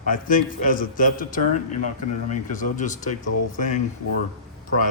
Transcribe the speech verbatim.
I think as a theft deterrent, you're not gonna, I mean, because they'll just take the whole thing or